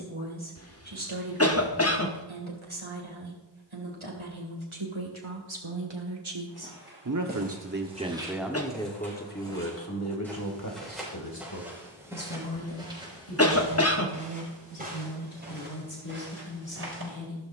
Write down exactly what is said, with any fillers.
it was, she started going at the end of the side alley and looked up at him with two great drops rolling down her cheeks. In reference to these gentry, I may hear quite a few words from the original preface to this book. Mister Gordon, you pushed that forward as if you wanted to put a woman's face behind the second heading.